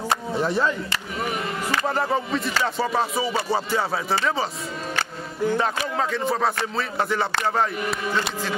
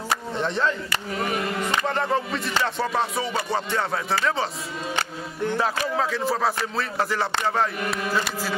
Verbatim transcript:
Aïe aïe. Si vous pas d'accord pour petit la fois passer ou pas pour travailler, attendez boss. D'accord, vous marquez une fois passer moi parce que la travail, c'est petit.